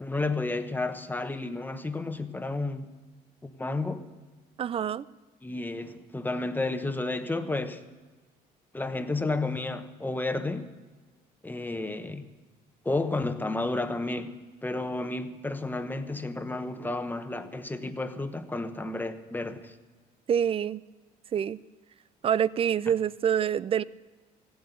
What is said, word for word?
Uno le podía echar sal y limón, así como si fuera un, un mango, Ajá. y es totalmente delicioso. De hecho, pues la gente se la comía o verde eh, o cuando está madura también. Pero a mí personalmente siempre me han gustado más la, ese tipo de frutas cuando están bre- verdes. Sí, sí. Ahora que dices esto de, del